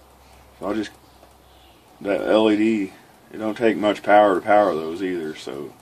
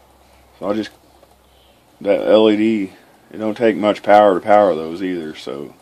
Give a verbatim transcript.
So I just, that L E D, it don't take much power to power those either, so